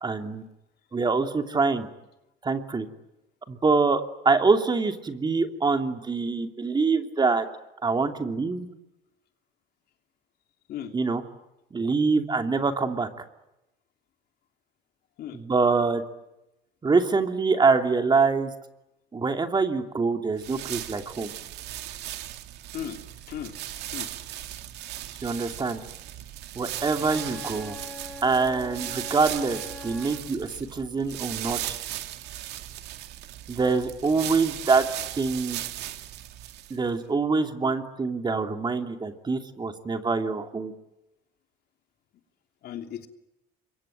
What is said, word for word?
and we are also trying, thankfully. But I also used to be on the belief that I want to leave, Hmm. you know, leave and never come back. Hmm. But recently I realized wherever you go, there's no place like home. Hmm. Hmm. You understand? Wherever you go, and regardless they make you a citizen or not, there's always that thing, there's always one thing that will remind you that this was never your home. And it